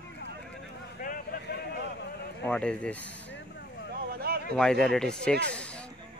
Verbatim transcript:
What is this? Why that it is six?